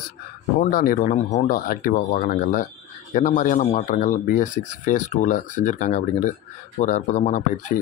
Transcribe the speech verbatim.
Honda நிறுவனம் Honda Activa வாகனங்களில் என்ன மாதிரியான மாற்றங்கள் பி எஸ் சிக்ஸ் ஃபேஸ் டூவில் செஞ்சுருக்காங்க அப்படிங்கிறது ஒரு அற்புதமான பயிற்சி.